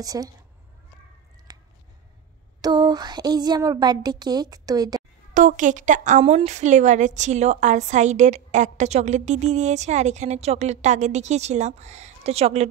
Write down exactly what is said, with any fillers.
আছে। তো এই যে আমার বার্থডে কেক, তো এটা তো কেকটা আমন্ড ফ্লেভারের ছিল আর সাইডের একটা চকলেট দিদি দিয়েছে, আর এখানে চকলেটটা আগে দেখিয়েছিলাম, তো চকলেট